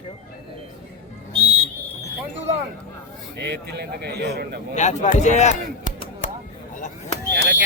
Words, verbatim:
catch भाई से